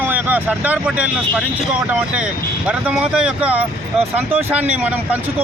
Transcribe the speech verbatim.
యొక్క సర్దార్ పటేల్ను స్మరించుకోవడం అంటే భరతమాత యొక్క సంతోషాన్ని మనం పంచుకో